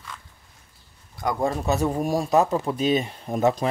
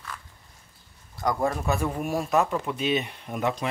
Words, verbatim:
Agora no caso eu vou montar para poder andar com ela.